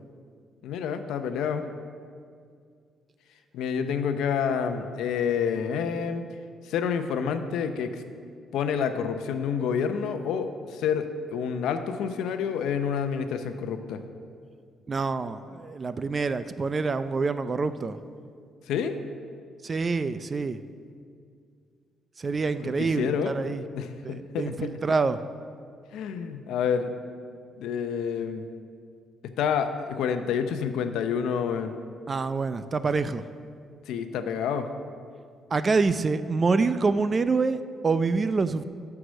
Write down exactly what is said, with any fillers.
Mira, está peleado. Mira, yo tengo acá eh, eh, ser un informante que expone la corrupción de un gobierno o ser un alto funcionario en una administración corrupta. No, la primera, exponer a un gobierno corrupto. ¿Sí? Sí, sí. Sería increíble estar ahí, de, de infiltrado. A ver, eh, está cuarenta y ocho a cincuenta y uno. Ah, bueno, está parejo. Sí, está pegado. Acá dice, morir como un héroe o vivir lo suficiente